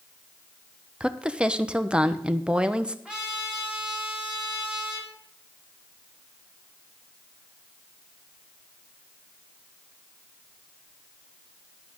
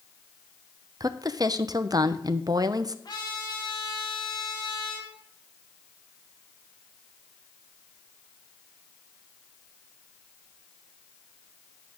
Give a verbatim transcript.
Cook the fish until done in boiling